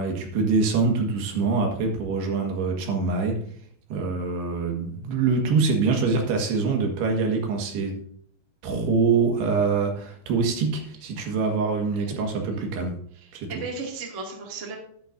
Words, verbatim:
Et tu peux descendre tout doucement après pour rejoindre Chiang Mai. Euh, le tout, c'est de bien choisir ta saison, de ne pas y aller quand c'est trop euh, touristique, si tu veux avoir une expérience un peu plus calme. C'est Eh tout. ben, effectivement, c'est pour cela